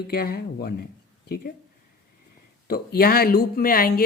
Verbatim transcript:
क्या है वन है, ठीक है। तो यहाँ लूप में आएंगे